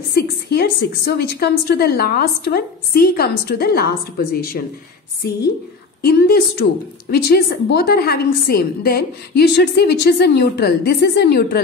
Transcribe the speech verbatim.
six. Here six. So which comes to the last one? C comes to the last position. C. In these two, which is both are having same, then you should see which is a neutral. This is a neutral.